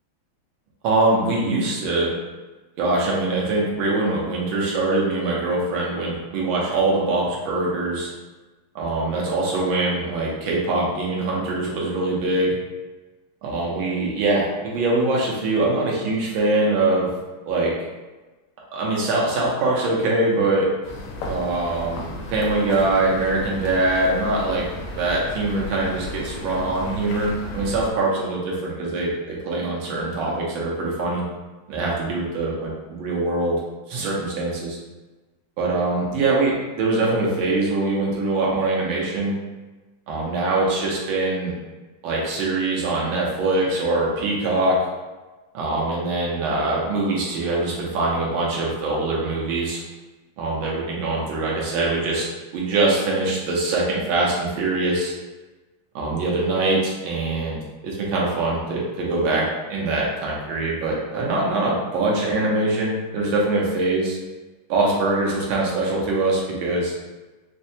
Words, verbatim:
Um, we used to gosh, I mean, I think right when winter started, me and my girlfriend went we watched all the Bob's Burgers. Um, that's also when, like, K-Pop Demon Hunters was really big. Um, we yeah, we yeah, we watched a few. I'm not a huge fan of, like I mean, South South Park's okay, but, um, Family Guy, American Dad, I'm not like that humor kinda just gets run on humor. I mean, South Park's a little different 'cause they they play on certain topics that are pretty funny. They have to do with the, like, real world circumstances. But, um, yeah, we there was definitely a phase where we went through a lot more animation. Um, now it's just been, like, series on Netflix or Peacock, um, and then, uh, movies too. I've just been finding a bunch of the older movies, um, that we've been going through. Like I said, we just we just finished the second Fast and Furious, um, the other night, and it's been kind of fun to to go back in that time period, but, uh, not not a bunch of animation. There's definitely a phase. Bob's Burgers was kinda special to us because